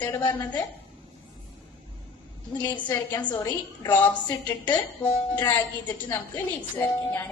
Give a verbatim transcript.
Third പറഞ്ഞത് leaves വരയ്ക്കാൻ sorry drops ഇട്ടിട്ട് ഡ്രാഗ് ചെയ്തിട്ട് നമുക്ക് ലീവ്സ് വരയ്ക്കാം. ഞാൻ